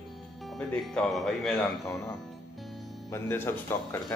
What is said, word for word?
अबे देखता होगा भाई, मैं जानता हूँ ना, बंदे सब स्टॉक करते हैं।